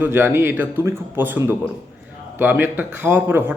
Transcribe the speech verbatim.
তো জানি এটা তুমি খুব পছন্দ করো, তো আমি একটা খাওয়া পরে